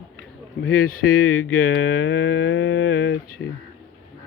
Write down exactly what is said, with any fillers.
ভেসে গেছে।